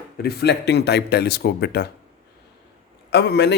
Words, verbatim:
Reflecting type telescope बेटा। अब मैंने